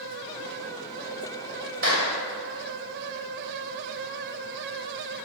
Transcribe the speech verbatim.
(no speech)